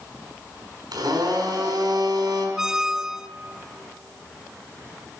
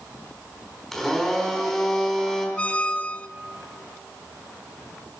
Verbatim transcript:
(no speech)